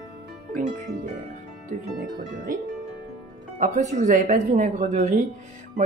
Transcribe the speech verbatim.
une cuillère de vinaigre de riz. Après, si vous n'avez pas de vinaigre de riz, moi